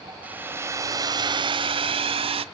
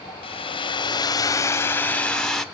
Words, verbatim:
(no speech)